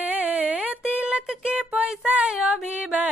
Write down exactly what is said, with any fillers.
तिलक के पैसा अभी